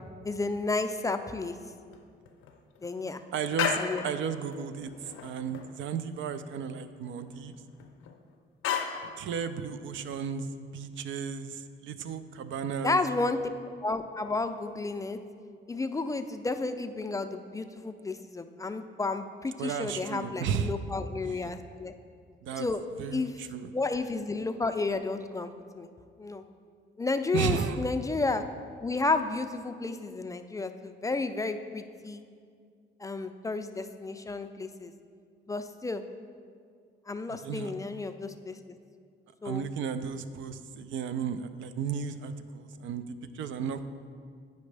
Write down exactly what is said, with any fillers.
is a nicer place, then yeah. I just I just googled it, and Zanzibar is kind of like Maldives. Clear blue oceans, beaches, little cabanas. That's one thing about, about googling it. If you Google it, it definitely bring out the beautiful places of. I'm, but I'm pretty But sure that's they have true. like local areas there. That's So very if true. what if it's the local area they want to go and put me? No. Nigeria, Nigeria, we have beautiful places in Nigeria too. Very, very pretty um tourist destination places. But still, I'm not You staying know, in any of those places. I'm So looking at those posts again. I mean, like news articles, and the pictures are not